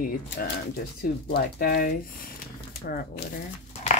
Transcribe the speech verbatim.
Um, just two black dies for our order.